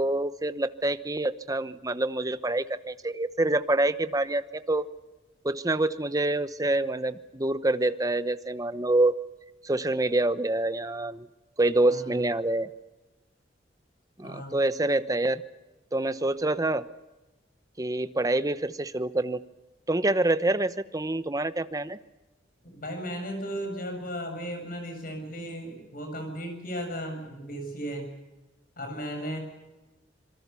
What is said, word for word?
तो फिर लगता है कि अच्छा मतलब मुझे पढ़ाई करनी चाहिए। फिर जब पढ़ाई की बारी आती है तो कुछ ना कुछ मुझे उससे मतलब दूर कर देता है। जैसे मान लो सोशल मीडिया हो गया या कोई दोस्त मिलने आ गए, तो ऐसा रहता है यार। तो मैं सोच रहा था कि पढ़ाई भी फिर से शुरू कर लूं। तुम क्या कर रहे थे यार वैसे? तुम तुम्हारा क्या प्लान है? भाई मैंने तो जब अभी अपना रिसेंटली वो कंप्लीट किया था, बी सी ए। अब मैंने